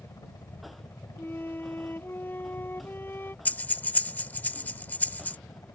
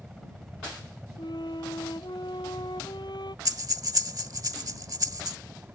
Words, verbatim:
(no speech)